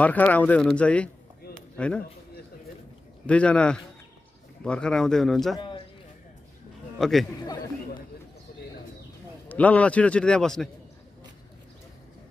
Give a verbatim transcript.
भर्खर आउँदै हुनुहुन्छ यी हैन दुईजना भर्खर आउँदै हुनुहुन्छ ओके ल ल ल छिटो छिटो त्यहाँ बस्ने